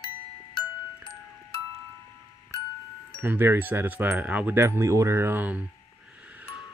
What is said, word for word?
I'm very satisfied. I would definitely order um